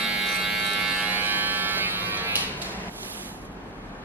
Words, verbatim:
(no speech)